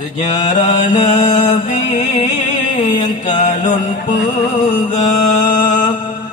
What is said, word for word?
Sejarah Nabi yang calon pegang